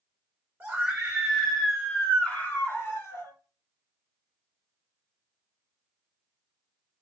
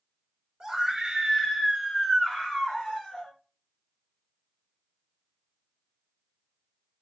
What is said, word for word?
(no speech)